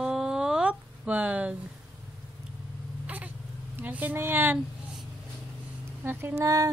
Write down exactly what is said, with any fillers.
Op, wag. Akin na yan. Akin na.